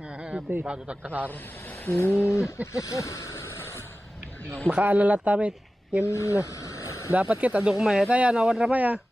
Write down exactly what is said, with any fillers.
Bago tagkasaro. Hmm. Makaalala tamit. Dapat kita dokumay. Tayo, nawan ramay ah.